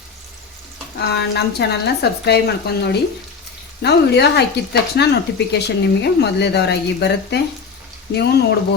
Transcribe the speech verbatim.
ನಮ್ಮ ಚಾನಲ್ನ ಸಬ್ಸ್ಕ್ರೈಬ್ ಮಾಡ್ಕೊಂಡು ನೋಡಿ. ನಾವು ವಿಡಿಯೋ ಹಾಕಿದ ತಕ್ಷಣ ನೋಟಿಫಿಕೇಷನ್ ನಿಮಗೆ ಮೊದಲೇದವರಾಗಿ ಬರುತ್ತೆ, ನೀವು ನೋಡ್ಬೋದು.